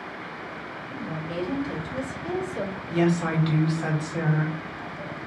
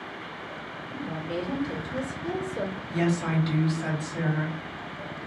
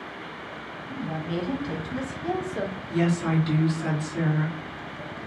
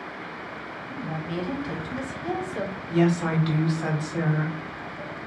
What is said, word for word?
Get in touch with Spencer. Yes, I do, said Sarah.